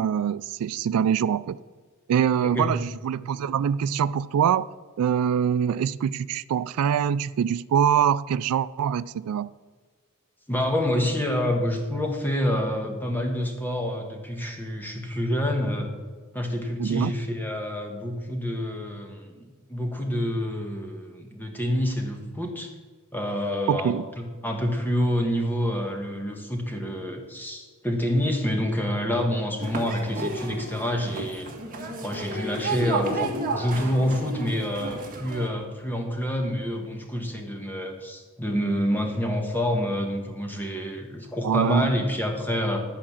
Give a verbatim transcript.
euh, ces, ces derniers jours, en fait. Et euh, voilà, Ok. je voulais poser la même question pour toi. Euh, est-ce que tu tu t'entraînes, tu fais du sport, quel genre, et cetera. Bah ouais, moi aussi, euh, bah, j'ai toujours fait euh, pas mal de sport euh, depuis que je suis, je suis plus jeune. Euh, quand j'étais plus Très petit, j'ai bien. fait euh, beaucoup de, beaucoup de, de tennis et de foot. Euh, Ok. un peu, un peu plus haut niveau euh, le, le foot que le, que le tennis. Mais donc euh, là, bon, en ce moment, avec les études, et cetera, j'ai, bon, j'ai dû lâcher. Euh, enfin, je joue toujours au foot, mais euh, plus, euh, plus en club. Mais euh, bon, du coup, j'essaye de me de me maintenir en forme. Euh, Donc moi je vais, je cours pas mal Ouais. et puis après euh,